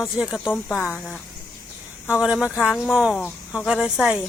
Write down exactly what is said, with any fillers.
เราเชื่อกระต้มปลาค่ะเขาก็ได้มาค้างหม้อเขาก็ได้ใส่